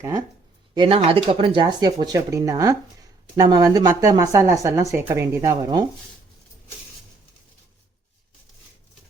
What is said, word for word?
இருக்கேன். ஏன்னா அதுக்கப்புறம் ஜாஸ்தியாக போச்சு அப்படின்னா நம்ம வந்து மற்ற மசாலாஸ் எல்லாம் சேர்க்க வேண்டியதாக வரும்.